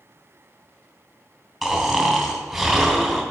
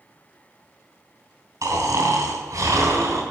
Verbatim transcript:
(no speech)